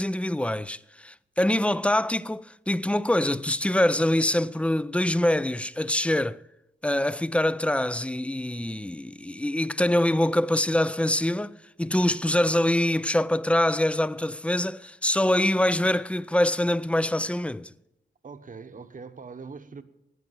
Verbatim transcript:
individuais. A nível tático, digo-te uma coisa, tu se tiveres ali sempre dois médios a descer, a, a ficar atrás e, e, e que tenham ali boa capacidade defensiva, e tu os puseres ali a puxar para trás e a ajudar muito a defesa, só aí vais ver que, que vais defender muito mais facilmente. Ok, ok, opá, olha, vou experimentar.